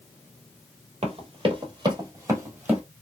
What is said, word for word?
(no speech)